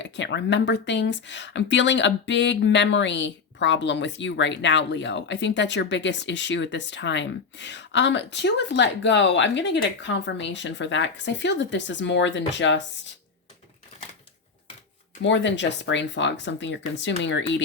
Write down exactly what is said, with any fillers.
I can't remember things. I'm feeling a big memory problem with you right now, Leo. I think that's your biggest issue at this time. Um, two with let go. I'm going to get a confirmation for that because I feel that this is more than just, more than just brain fog, something you're consuming or eating.